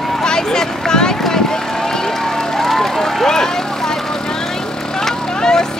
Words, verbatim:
five seven five, five eight three, four five, five oh nine, four six